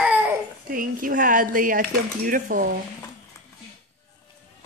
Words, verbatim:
Thank you, Hadley. I feel beautiful.